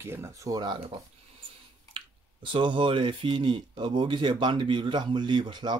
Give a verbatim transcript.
kenan sora da ba so hole fini bo gise band bi lu tax mu libre la